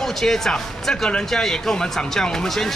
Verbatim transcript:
不接涨，这个人家也跟我们涨价，我们先。